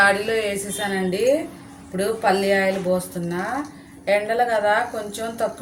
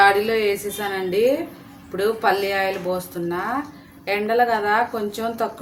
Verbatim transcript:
గాడిలో వేసేసానండి. ఇప్పుడు పల్లి ఆయిల్ పోస్తున్నా. ఎండలు కదా కొంచెం తక్కువ